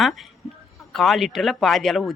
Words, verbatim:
கால் லிட்டரில் பாதி அளவு